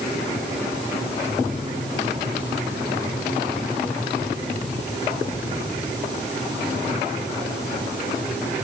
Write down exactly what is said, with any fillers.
(no speech)